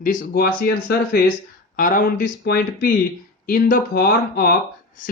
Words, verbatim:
this Gaussian surface around this point P in the form of